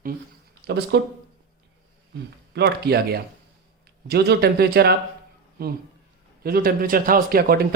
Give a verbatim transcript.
अब इसको प्लॉट किया गया, जो जो टेम्परेचर आप जो जो टेम्परेचर था उसके अकॉर्डिंग